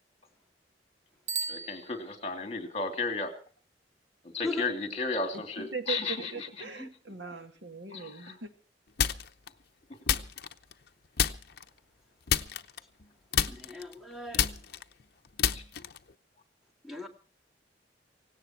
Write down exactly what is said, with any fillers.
They can't cook it this time. They need to call carry out. Take care, you carry out some shit. No, for real. Man, what? No.